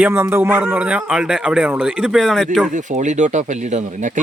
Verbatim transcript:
M Nandakumar എന്ന് പറഞ്ഞ ആളുടെ അവിടെയാണുള്ളത്. ഇതിപ്പോൾ ഏതാണ് ഏറ്റവും ഫോളിഡോട്ട പെല്ലിഡ എന്ന് പറയുന്നത്.